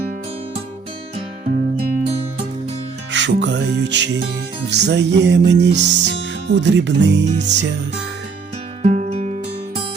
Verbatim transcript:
Шукаючи взаємність у дрібницях,